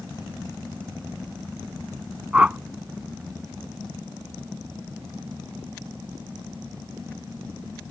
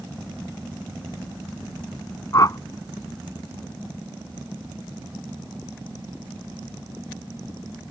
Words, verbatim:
(no speech)